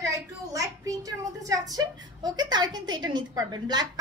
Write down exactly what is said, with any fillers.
একটু লাইট প্রিন্টের মধ্যে চাচ্ছেন ওকে তারা কিন্তু এটা নিতে পারবেন ব্ল্যাক